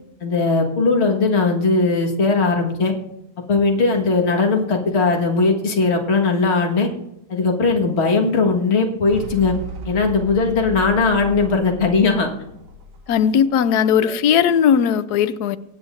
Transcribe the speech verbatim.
அந்த குழுவுல வந்து நான் வந்து சேர ஆரம்பிச்சேன். அப்பமேட்டு அந்த நடனம் கத்துக்க அந்த முயற்சி செய்றப்பலாம் நல்லா ஆடினேன். அதுக்கப்புறம் எனக்கு பயம்ன்ற ஒண்ணே போயிடுச்சுங்க. ஏன்னா, அந்த முதல் தடவ நானா ஆடினேன் பாருங்க தனியா. கண்டிப்பாங்க. அந்த ஒரு ஃபியர்ன்னு ஒண்ணு போயிருக்கும்.